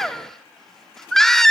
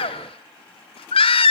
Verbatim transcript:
(no speech)